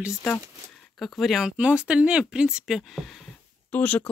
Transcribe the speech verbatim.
да, как вариант. Но остальные, в принципе, тоже классные.